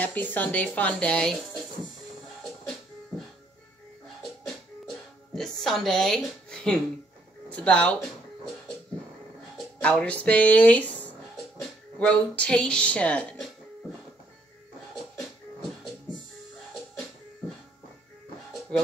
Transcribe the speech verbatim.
Happy Sunday fun day. This Sunday, it's about outer space rotation.